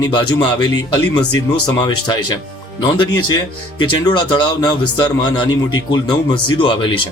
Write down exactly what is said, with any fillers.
ની બાજુમાં આવેલી અલી મસ્જિદનો સમાવેશ થાય છે. નોંધનીય છે કે ચંડોળા તળાવના વિસ્તારમાં નાની મોટી કુલ નવ મસ્જિદો આવેલી છે.